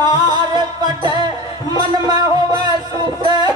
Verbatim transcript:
पटे मन में होवे सुख